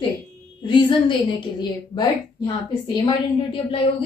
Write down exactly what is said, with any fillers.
reason देने के लिए, बट यहाँ पे सेम आइडेंटिटी अप्लाई होगी